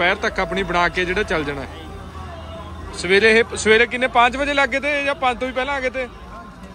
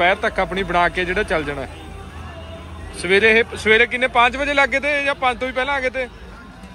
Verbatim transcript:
ਦੁਪਹਿਰ ਤੱਕ ਆਪਣੀ ਬਣਾ ਕੇ ਜਿਹੜਾ ਚੱਲ ਜਾਣਾ। ਸਵੇਰੇ ਇਹ ਸਵੇਰੇ ਕਿੰਨੇ पाँच बजे लग गए थे या पाँच तो भी पहला आ गए थे?